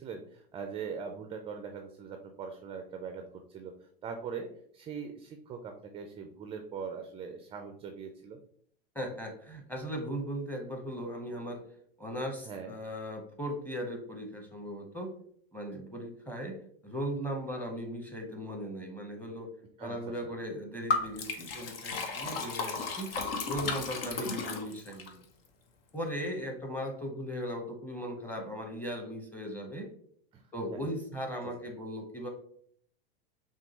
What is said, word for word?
ছিলেন আ যে আ ভুলটার কারণে দেখা যাচ্ছিল যে আপনার পড়াশোনায় একটা ব্যাঘাত ঘটছিল। তারপরে সেই শিক্ষক আপনাকে সেই ভুলের পর আসলে সাহস জগিয়েছিল? আসলে ভুল বলতে একবার হলো আমি আমার অনার্স হ্যাঁ, আ ফোর্থ ইয়ারের পরীক্ষা সম্ভবত। মানে পরীক্ষায় রোল নাম্বার আমি মিশাইতে মনে নাই। মানে হলো আচ্ছা, তাড়াহুড়া আচ্ছা। করে দেরিতে গেছি। পরীক্ষায় বের হয়ে আসছি। রোল নাম্বারটা রোল নাম্বার মিশাইনি। পরে একটা মারাত্মক ভুল হয়ে গেল। আমার তো খুবই মন খারাপ। আমার ইয়ার মিস হয়ে যাবে। তো ওই স্যার আচ্ছা, আমাকে আচ্ছা। বলল কিবা